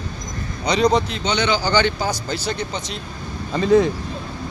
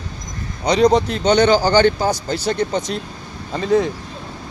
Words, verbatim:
हरियो बत्ती बलेर अगाडि पास भइसकेपछि हामीले